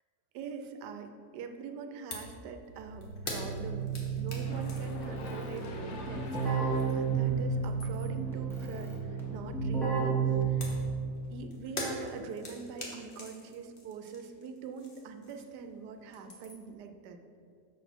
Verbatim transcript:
Yes, I, everyone has that um, problem. No one can control it fast, and that is according to Freud, not really. E- We are driven by unconscious forces. We don't understand what happened like that.